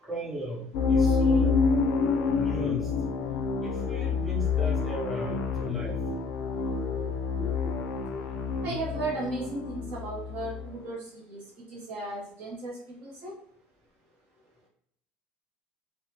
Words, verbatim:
Cromwell is so nuanced. It really brings that era to life. I have heard amazing things about her Tudor series. It is as dense as people say.